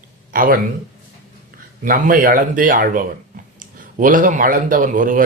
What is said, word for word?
அவன் நம்மை அளந்தே ஆள்பவன். உலகம் அளந்தவன் ஒருவன்